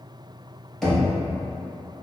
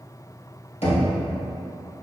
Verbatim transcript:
(no speech)